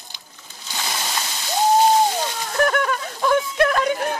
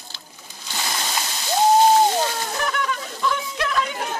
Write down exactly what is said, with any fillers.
Oscar!